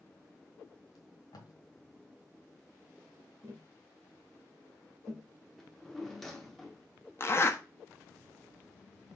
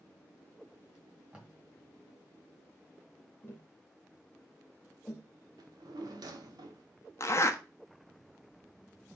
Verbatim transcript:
(no speech)